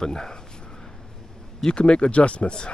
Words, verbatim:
You can make adjustments.